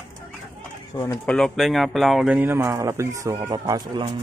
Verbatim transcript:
So nagpa-low fly nga pala ako ganina mga kalapids. So kapapasok lang